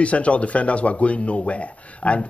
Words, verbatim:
Central defenders were going nowhere. And